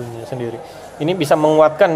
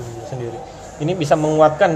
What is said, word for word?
sendiri. Ini bisa menguatkan